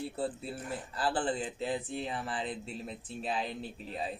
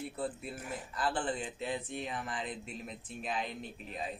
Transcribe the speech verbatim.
को दिल में आग लग जाती है, ऐसी हमारे दिल में चिंगारी निकली आई।